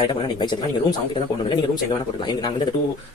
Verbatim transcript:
டைரக்டா நீங்க பைக் சேர்த்துக்கலாம். நீங்க ரூம்ஸ் அவங்க கிட்ட தான் போடணும், நீங்க ரூம்ஸ் எங்க வேணா போட்டுக்கலாம். நாங்க வந்து டூ